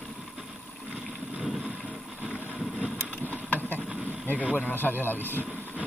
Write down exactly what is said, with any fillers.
Mira qué bueno le salió la bici.